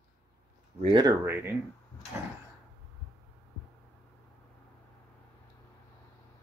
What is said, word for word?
reiterating